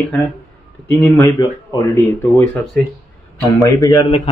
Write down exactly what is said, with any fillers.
खाना, तो तीन दिन वहीं पे ऑलरेडी है, तो वो हिसाब से हम वहीं पे जा रहे थे।